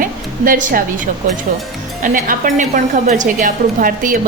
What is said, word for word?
દર્શાવી શકો છો. અને આપણને પણ ખબર છે કે આપણું ભારતીય